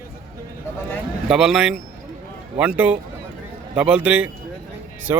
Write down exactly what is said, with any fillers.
double nine one two double three seven